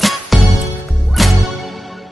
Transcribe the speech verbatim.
(no speech)